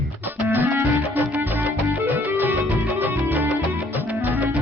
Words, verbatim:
(no speech)